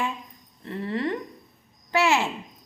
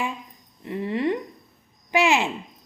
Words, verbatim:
mm, pen.